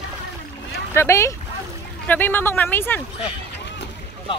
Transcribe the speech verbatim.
Robbie Robbie mau một mami xanh